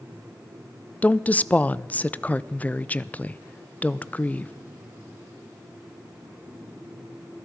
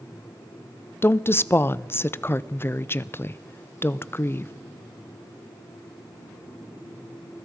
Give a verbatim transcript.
Don't despond, said Carton very gently. Don't grieve.